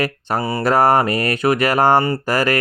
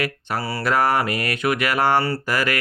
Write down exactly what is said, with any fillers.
संग्रामेषु जलान्तरे